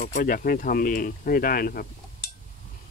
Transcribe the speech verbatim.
เราก็อยากให้ทำเองให้ได้นะครับ